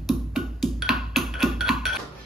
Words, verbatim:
(no speech)